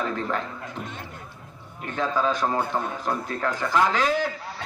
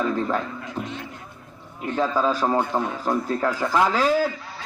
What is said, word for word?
দিবাই এটা তারা সমর্থন টিকা খালেদ